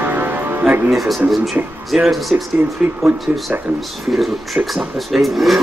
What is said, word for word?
Magnificent, isn't she? Zero to sixty in three point two seconds. A few little tricks up her sleeve.